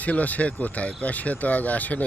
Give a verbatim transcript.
ছিল সে কোথায়? সে তো আজ আসেনি।